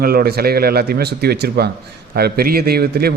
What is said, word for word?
உங்களோட சிலைகள் எல்லாத்தையுமே சுற்றி வச்சுருப்பாங்க. அது பெரிய தெய்வத்திலே